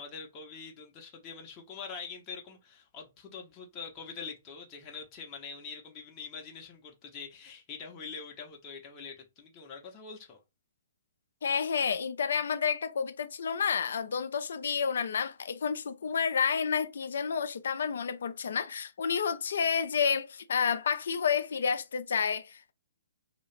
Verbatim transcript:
আমাদের কবি দুন্ত সদিয়ে মানে সুকুমার রায় কিন্তু এরকম অদ্ভুত অদ্ভুত আহ, কবিতা লিখতো, যেখানে হচ্ছে মানে উনি এরকম বিভিন্ন ইমাজিনেশন করতো যে এটা হইলে ওইটা হতো, এটা হইলে এটা। তুমি কি ওনার কথা বলছো? হ্যাঁ হ্যাঁ, ইন্টারে আমাদের একটা কবিতা ছিল না, আহ, দন্তস দিয়ে ওনার নাম, এখন সুকুমার রায় না কি যেন, সেটা আমার মনে পড়ছে না। উনি হচ্ছে যে আহ, পাখি হয়ে ফিরে আসতে চায়,